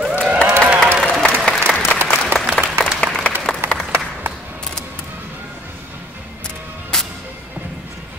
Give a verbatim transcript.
(no speech)